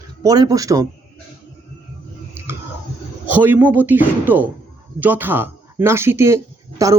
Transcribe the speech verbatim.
পরের প্রশ্ন, হৈমবতী সুত যথা নাসিতে তার